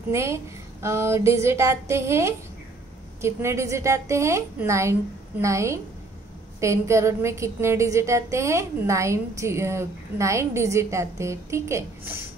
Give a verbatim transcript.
कितने डिजिट आते हैं, कितने डिजिट आते हैं, नाइन नाइन। टेन करोड़ में कितने डिजिट आते हैं, नाइन नाइन डिजिट आते हैं, ठीक है।